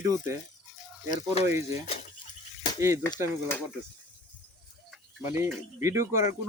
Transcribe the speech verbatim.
ভিডিওতে এরপরও এই যে এই দুষ্টামিগুলো করতেছে, মানে ভিডিও করার কোনো